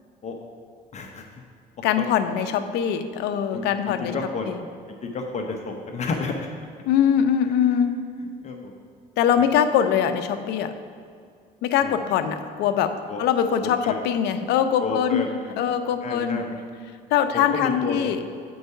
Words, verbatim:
โอ้ การผ่อนใน Shopee เออ จริง การผ่อนใน จริง ๆ ก็ควร Shopee จริง ๆ ก็ควรจะส่งตั้ง นานแล้ว อืม ๆ ครับผม ๆ แต่เราไม่กล้ากดเลยอะใน Shopee อะ ไม่กล้ากดผ่อนน่ะ กลัวแบบ กลัว เพราะเราเป็นคนชอบชกลัวเกอิน ปปิงไง เออ กลัวเพลิน กลัวเพลิน เออ กลัวเพลิน ใช่ ๆ ถ้า ถ้าทผมก็มีั้งทกลัวี่